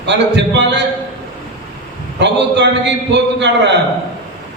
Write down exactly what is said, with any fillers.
వాళ్ళకి చెప్పాలి ప్రభుత్వానికి పోర్టు కాడ రాయాలి.